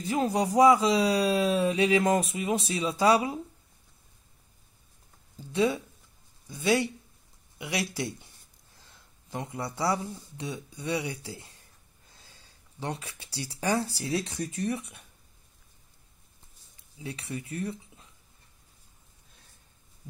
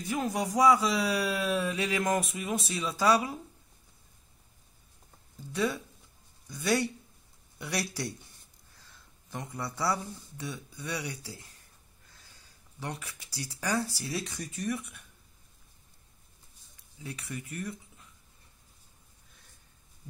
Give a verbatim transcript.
On va voir euh, l'élément suivant, c'est la table de vérité. Donc la table de vérité. Donc petit un, c'est l'écriture. L'écriture